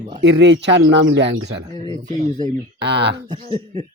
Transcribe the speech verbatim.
ኢሬቻን ምናምን ላይ አንግሳላ